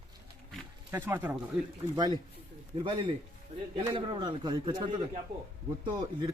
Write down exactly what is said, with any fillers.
touch ಮಾಡ್ತಾರ ಇಲ್ಲಿ ಬಾಯ್ಲಿ ಇಲ್ಲಿ ಬಾಯ್ಲಿ ಇಲ್ಲಿ ಇಲ್ಲ ಇಲ್ಲ ಬರೋಣ ಟಚ್ ಮಾಡ್ತಾರೆ ಗೊತ್ತು ಇಲ್ಲಿ